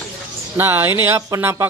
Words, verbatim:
Nah ini ya penampakan